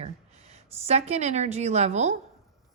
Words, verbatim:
Second energy level